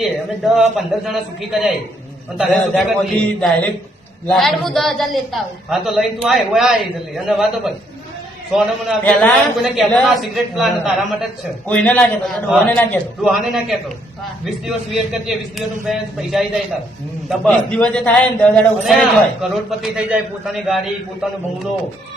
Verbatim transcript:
અમે દસ પંદર જણા સુખી કર્યા ડાયરેક્ટ દસ હજાર લેતા હા તો લઈને તું આય આય જલ્દી અને વાતો ભાઈ સોને મને સિગરેટ પ્લાન તારા માટે જ છે કોઈને ના કહેતો ડોહાને ના કહેતો ડોહાને ના કહેતો વીસ દિવસ વેટ કરજે વીસ દિવસ પૈસા આવી જાય તારા વીસ દિવસ થાય ને દસ હજાર કરોડપતિ થઈ જાય પોતાની ગાડી પોતાનો બંગલો